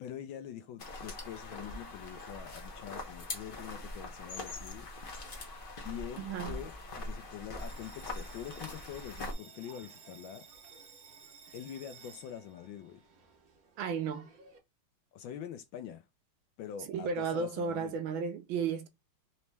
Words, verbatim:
Pero ella le dijo después lo mismo que le dijo a, a mi chava, como tú no te quedas en algo así. Y él Ajá. fue desde Puebla a contexto, tú le cuentas todos los días porque él iba a visitarla. Él vive a dos horas de Madrid, güey. Ay, no. O sea, vive en España, pero... Sí, a pero dos a dos horas de Madrid. Y ella está...